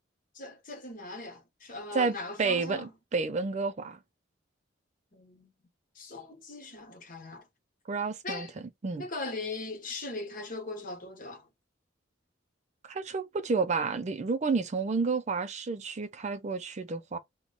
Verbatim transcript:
在在在哪里啊？是呃在哪个北温北温哥华。嗯，松鸡山，我查查。Grouse Mountain， 嗯，那个离市里开车过去要多久啊？开车不久吧，离如果你从温哥华市区开过去的话，